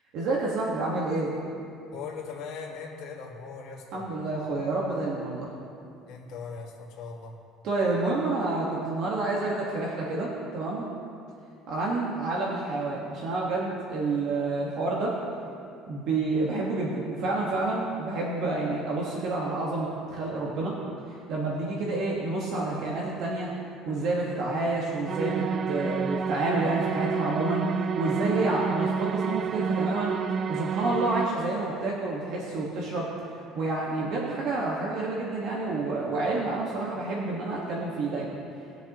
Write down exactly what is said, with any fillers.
ازيك يا صاحبي؟ عامل ايه؟ بقول تمام. انت ايه الاخبار يا اسطى؟ الحمد لله يا اخويا، يا رب دايما والله. انت وانا يا اسطى ان شاء الله. طيب المهم انا كنت النهارده عايز اخدك في رحله كده، تمام؟ عن عالم الحيوان، عشان انا بجد ال- الحوار ده بي- بحبه جدا، وفعلا فعلا بحب يعني ابص كده على عظمه خلق ربنا. لما بنيجي كده ايه نبص على الكائنات التانية، وازاي بتتعايش وازاي بت... بتتعامل يعني في حياتها عموما، وازاي هي نظم- نظام مختلفة تماما، وسبحان الله عايشة زينا وبتاكل وبتحس وبتشرب. ويعني بجد حاجة حاجة غريبة جدا يعني، و... وعلم انا بصراحة بحب ان انا اتكلم فيه دايما.